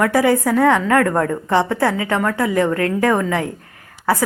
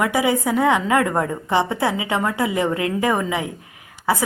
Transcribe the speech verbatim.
టమాటా rice అనే అన్నాడు వాడు. కాకపోతే అన్ని టమాటాలు లేవు, రెండే ఉన్నాయి.